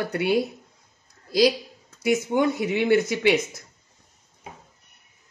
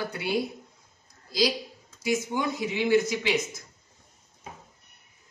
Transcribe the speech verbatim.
पत्री, एक टीस्पून हिरवी मिरची पेस्ट,